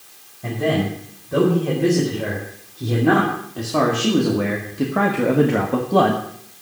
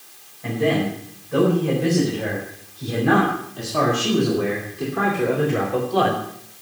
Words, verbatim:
And then, though he had visited her, he had not, as far as she was aware, deprived her of a drop of blood.